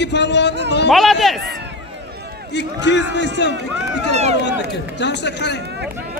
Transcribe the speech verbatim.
Palvonni nomi. Молодец. ikki yuz besh so'm ikkala palvonniki. Jamshid qarang.